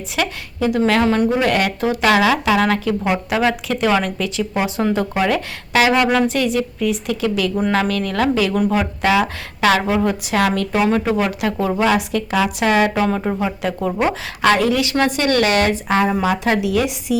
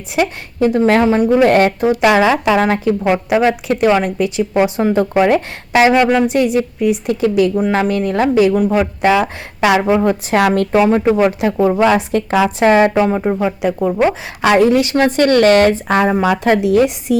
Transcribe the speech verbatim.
কিন্তু মেহমানগুলো এত তারা তারা নাকি ভর্তা ভাত খেতে অনেক বেশি পছন্দ করে, তাই ভাবলাম যে এই যে ফ্রিজ থেকে বেগুন নামিয়ে নিলাম, বেগুন ভর্তা। তারপর হচ্ছে আমি টমেটো ভর্তা করব, আজকে কাঁচা টমেটোর ভর্তা করব। আর ইলিশ মাছের লেজ আর মাথা দিয়ে